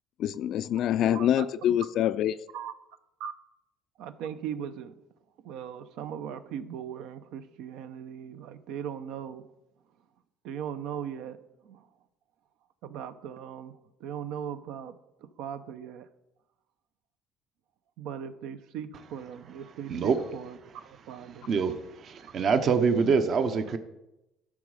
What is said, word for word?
It's, it's not have nothing to do with salvation. I think he wasn't. Well, some of our people were in Christianity. Like they don't know. They don't know yet about the um. They don't know about the Father yet. But if they seek for him, if they seek Nope. for him, they'll find him. You know, and I tell people this: I was in